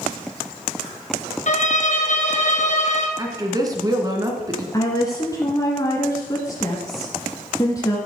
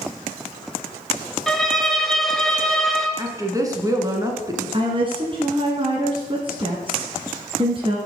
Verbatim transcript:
After this, we'll run up. I listened to my rider's footsteps until